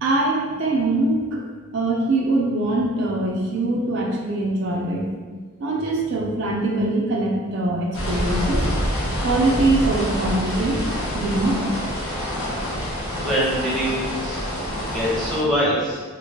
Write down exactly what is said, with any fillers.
I think uh, he would want uh, you to actually enjoy life, not just uh, frantically collect uh, experiences. Quality over quantity, you know. When did it get so wise?